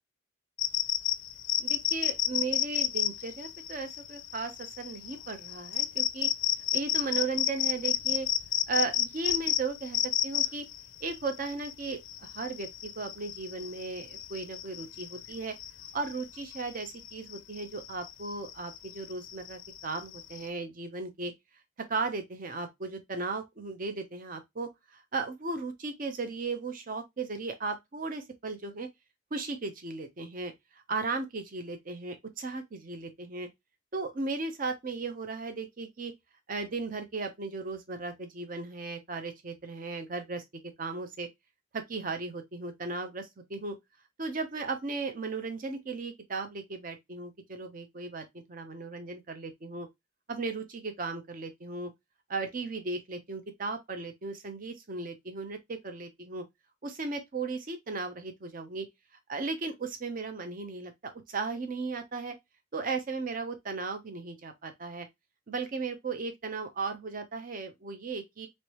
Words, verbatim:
देखिए, मेरे दिनचर्या पे तो ऐसा कोई ख़ास असर नहीं पड़ रहा है, क्योंकि ये तो मनोरंजन है देखिए। अ, ये मैं ज़रूर कह सकती हूँ कि एक होता है ना कि हर व्यक्ति को अपने जीवन में कोई ना कोई रुचि होती है, और रुचि शायद ऐसी चीज़ होती है जो आपको आपके जो रोज़मर्रा के काम होते हैं जीवन के, थका देते हैं आपको, जो तनाव उम, दे देते हैं आपको, अ, वो रुचि के ज़रिए, वो शौक के ज़रिए आप थोड़े से पल जो हैं खुशी के जी लेते हैं। आराम की जी लेते हैं, उत्साह की जी लेते हैं। तो मेरे साथ में ये हो रहा है देखिए कि अ, दिन भर के अपने जो रोज़मर्रा के जीवन है, कार्यक्षेत्र हैं, घर गृहस्थी के कामों से थकी-हारी होती हूँ, तनावग्रस्त होती हूँ। तो जब मैं अपने मनोरंजन के लिए किताब लेके बैठती हूँ कि चलो भई कोई बात नहीं, थोड़ा मनोरंजन कर लेती हूँ, अपने रुचि के काम कर लेती हूँ, अ, टीवी देख लेती हूँ, किताब पढ़ लेती हूँ, संगीत सुन लेती हूँ, नृत्य कर लेती हूँ, उससे मैं थोड़ी-सी तनाव रहित हो जाऊँगी। अ, लेकिन उसमें मेरा मन ही नहीं लगता, उत्साह ही नहीं आता है, तो ऐसे में मेरा वो तनाव भी नहीं जा पाता है। बल्कि मेरे को एक तनाव और हो जाता है, वो ये कि